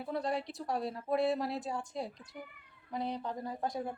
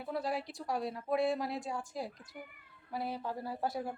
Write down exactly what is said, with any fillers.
কোনো জায়গায় কিছু পাবে না, পড়ে মানে যে আছে কিছু মানে পাবে না। পাশের ঘর